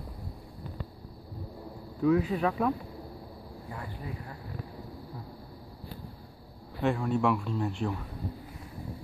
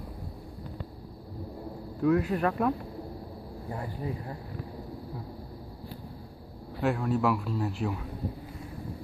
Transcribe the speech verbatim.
Doe eens je zaklamp? Ja, zeker. Wees maar niet bang voor die mensen, jongen.